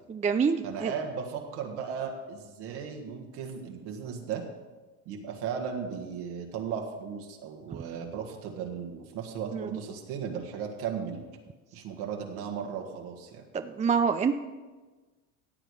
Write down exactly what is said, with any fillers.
جميل. فانا قاعد بفكر بقى ازاي ممكن البيزنس ده يبقى فعلا بيطلع فلوس او بروفيتبل، وفي نفس الوقت برضه مم. سستينبل، حاجه تكمل، مش مجرد انها مره وخلاص يعني. طب ما هو انت